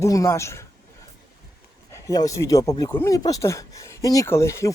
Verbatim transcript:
був наш. Я ось відео опублікую. Мені просто і ніколи, і